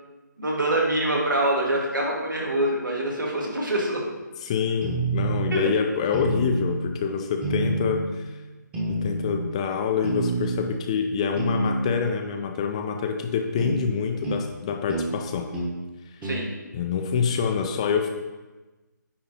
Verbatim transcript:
não dando a mínima pra aula, eu já ficava muito nervoso. Imagina se eu fosse professor. Sim, não, e aí é, é horrível, porque você tenta, tenta dar aula e você percebe que, e é uma matéria, né, minha matéria é uma matéria que depende muito da, da participação. Sim. Não funciona só eu